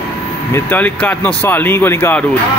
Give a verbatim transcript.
Meteu o alicate na sua língua ali, garoto.